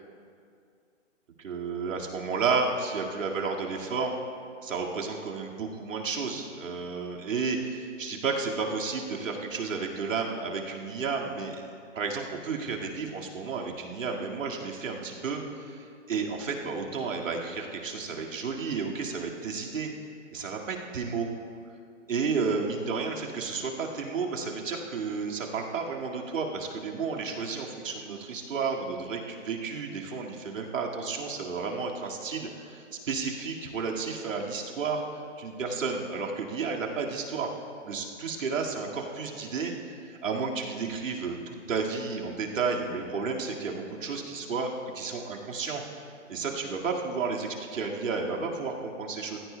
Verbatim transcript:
Donc euh, à ce moment-là, s'il n'y a plus la valeur de l'effort, ça représente quand même beaucoup moins de choses. Euh, et je dis pas que c'est pas possible de faire quelque chose avec de l'âme, avec une I A, mais par exemple, on peut écrire des livres en ce moment avec une I A, mais moi je l'ai fait un petit peu, et en fait, bah, autant elle va écrire quelque chose, ça va être joli, et ok, ça va être tes idées, mais ça va pas être tes mots. Et euh, mine de rien, le fait que ce soit pas tes mots, bah, ça veut dire que ça parle pas vraiment de toi, parce que les mots, on les choisit en fonction de notre histoire, de notre vécu, des fois on n'y fait même pas attention, ça va vraiment être un style spécifique, relatif à l'histoire d'une personne, alors que l'I A, elle n'a pas d'histoire. Tout ce qu'elle a, c'est un corpus d'idées, à moins que tu lui décrives toute ta vie en détail. Mais le problème, c'est qu'il y a beaucoup de choses qui, soient, qui sont inconscientes. Et ça, tu ne vas pas pouvoir les expliquer à l'I A, elle ne va pas pouvoir comprendre ces choses.